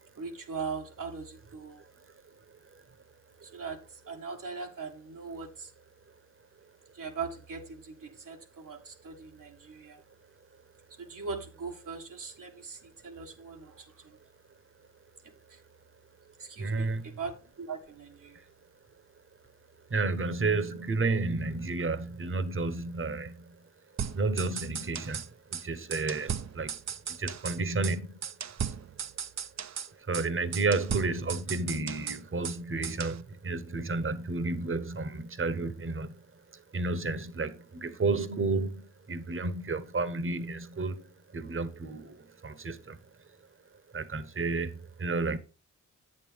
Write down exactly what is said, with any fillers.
rituals? How does it go? So that an outsider can know what you're about to get into if they decide to come and study in Nigeria. So do you want to go first? Just let me see. Tell us one or two things. Yep. Excuse me, Mm, about life in Nigeria. yeah, I can say schooling in Nigeria is not just uh, not just education. It is uh, like it is conditioning. So in Nigeria, school is often the first situation institution that truly breaks some childhood inno- innocence. Like before school, you belong to your family. In school, you belong to some system. I can say, you know, like